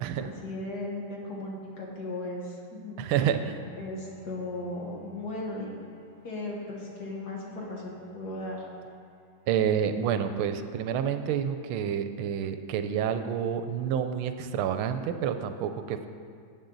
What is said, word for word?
Así de, de comunicativo es. Esto, bueno, y qué, pues, ¿qué más información te puedo dar? Eh, bueno, pues primeramente dijo que eh, quería algo no muy extravagante, pero tampoco que